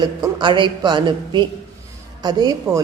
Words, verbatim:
அழைப்பு அனுப்பி அதே போல